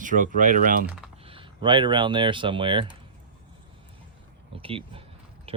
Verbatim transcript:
stroke right around right around there somewhere. We'll keep